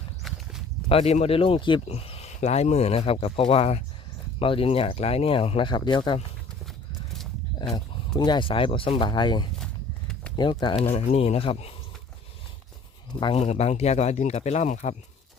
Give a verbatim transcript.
เบาดินบ่ได้ลงคลิปหลายมือนะครับกับเพราะว่าเบาดินอยากหลายแนวนะครับเดี๋ยวกับคุณยายสายบ่สบายเดี๋ยวกับอันนั้นนี่นะครับบางมือบางเที่ยกับดินกับไปล่ำครับ